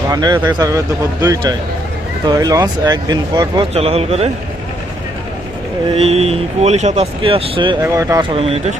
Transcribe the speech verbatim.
ভান্ডারিয়া থেকে ছাড়বে দুপুর দুইটায়। তো এই লঞ্চ একদিন পর পর চলাচল করে। এই পুয়ালিশাত আজকে আসছে এগারোটা আঠারো মিনিটে।